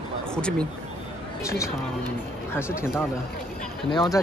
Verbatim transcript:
胡志明机场还是挺大的，可能要在。